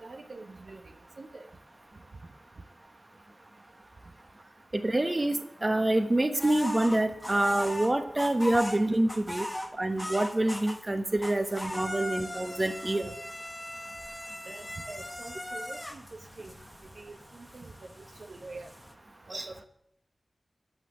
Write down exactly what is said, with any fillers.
Historical jewelry, isn't it? It really is. Uh, it makes me wonder uh, what uh, we are building today and what will be considered as a marvel in thousand years. That's a thought provoking question. Maybe something that is still rare. What was